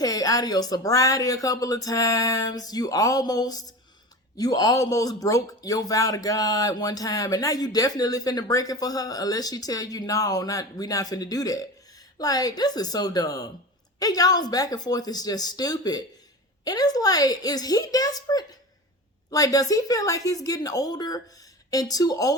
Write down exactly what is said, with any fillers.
came out of your sobriety a couple of times. You almost, you almost broke your vow to God one time, and now you definitely finna break it for her unless she tell you, no, not we not finna do that. Like, this is so dumb. And y'all's back and forth is just stupid. And it's like, is he desperate? Like, does he feel like he's getting older and too old